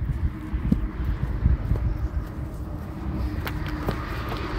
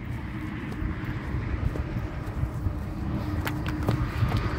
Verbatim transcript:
(no speech)